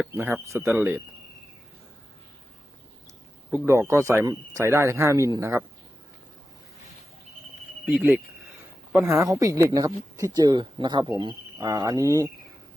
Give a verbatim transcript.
นะครับสแตนเลสลูกดอกก็ใส่ใส่ได้ทั้งห้ามิลนะครับปีกเหล็กปัญหาของปีกเหล็กนะครับที่เจอนะครับผมอ่าอันนี้